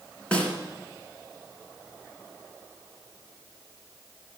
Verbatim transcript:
(no speech)